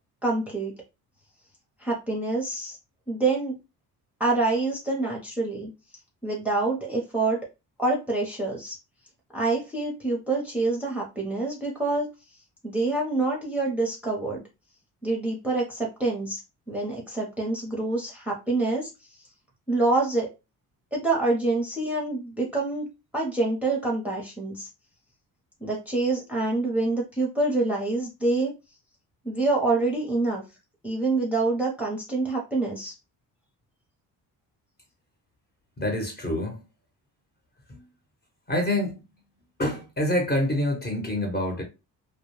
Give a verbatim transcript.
complete. Happiness then arises the naturally without effort or pressures. I feel people chase the happiness because they have not yet discovered the deeper acceptance. When acceptance grows, happiness loses the urgency and become a gentle compassion. The chase and when the pupil realize they were already enough, even without the constant happiness. That is true. I think as I continue thinking about it,